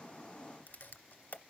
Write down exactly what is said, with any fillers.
(no speech)